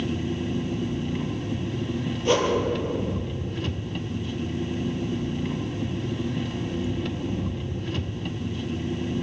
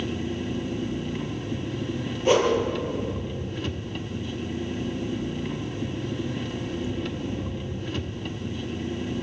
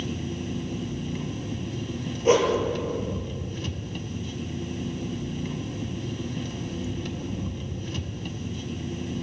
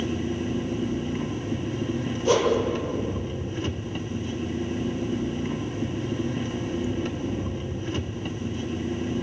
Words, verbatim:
(no speech)